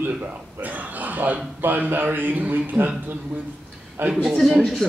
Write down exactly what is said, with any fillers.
live out there by, by marrying Wincanton with Anglo-Saxon.